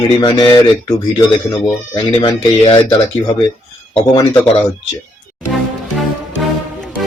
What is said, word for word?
Angry ম্যানের একটু video দেখে নেব, অ্যাংরি ম্যানকে এআই দ্বারা কিভাবে অপমানিত করা হচ্ছে।